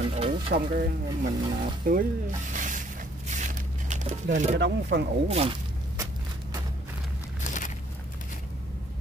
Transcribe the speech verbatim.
Mình ủ xong cái mình tưới lên cái đống phân ủ của mình.